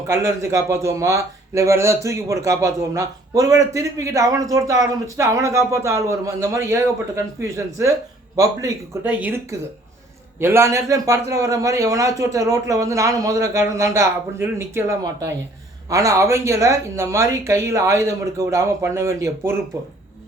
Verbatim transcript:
கல்லறிஞ்சு காப்பாற்றுவோமா இல்லை வேறு ஏதாவது தூக்கி போட்டு காப்பாற்றுவோம்னா, ஒருவேளை திருப்பிக்கிட்டு அவனை தோற்ற ஆரம்பிச்சுட்டு அவனை காப்பாற்ற ஆள் வருமா? இந்த மாதிரி ஏகப்பட்ட கன்ஃபியூஷன்ஸு பப்ளிக்கிட்ட இருக்குது. எல்லா நேரத்துலையும் படத்தில் வர்ற மாதிரி எவனாச்சும் ஒருத்தர் ரோட்டில் வந்து நானும் மதுரைக்காரன் தாண்டா அப்படின்னு சொல்லி நிற்கலாம் மாட்டாங்க. ஆனால் அவங்கள இந்த மாதிரி கையில் ஆயுதம் எடுக்க விடாமல் பண்ண வேண்டிய பொறுப்பு